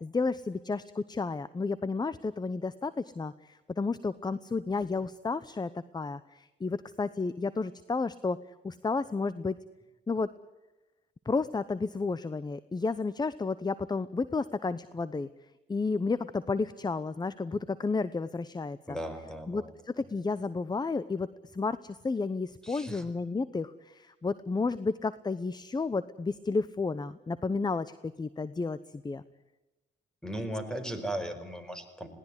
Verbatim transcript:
сделаешь себе чашечку чая. Но я понимаю, что этого недостаточно, потому что к концу дня я уставшая такая. И вот, кстати, я тоже читала, что усталость может быть, ну вот, просто от обезвоживания. И я замечаю, что вот я потом выпила стаканчик воды, и мне как-то полегчало, знаешь, как будто как энергия возвращается. Да, да, Вот да. все-таки я забываю, и вот смарт-часы я не использую, у меня нет их. Вот, может быть, как-то еще вот без телефона напоминалочки какие-то делать себе. Ну, опять же, да, я думаю, может пом-